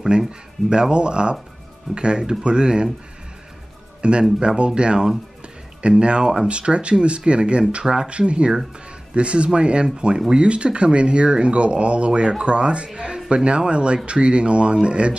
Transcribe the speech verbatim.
opening, bevel up, okay, to put it in, and then bevel down. And now I'm stretching the skin. Again, traction here. This is my end point. We used to come in here and go all the way across, but now I like treating along the edge